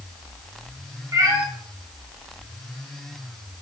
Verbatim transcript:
(no speech)